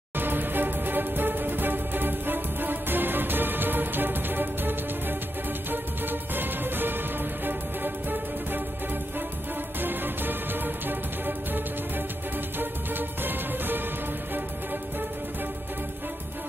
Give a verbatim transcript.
(no speech)